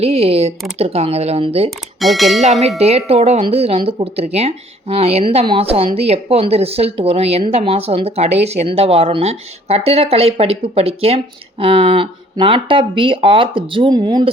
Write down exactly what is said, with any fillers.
கொடுத்துருக்காங்க. இதில் வந்து உங்களுக்கு எல்லாமே டேட்டோடு வந்து இதில் வந்து கொடுத்துருக்கேன். எந்த மாதம் வந்து எப்போ வந்து ரிசல்ட் வரும், எந்த மாதம் வந்து கடைசி எந்த வாரம்னு. கட்டிடக்கலை படிப்பு படிக்க நாட்டா பி ஆர்க் ஜூன் மூன்று